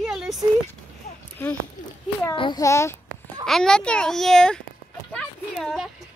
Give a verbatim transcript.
Here, Lissy. Here. Okay. I'm looking at you. Here.